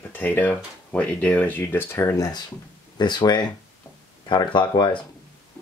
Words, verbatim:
potato, what you do is you just turn this this way, counterclockwise,